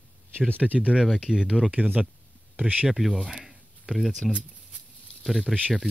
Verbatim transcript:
Через ті дерева, які два роки назад прищеплював, прийдеться приприщеплювати.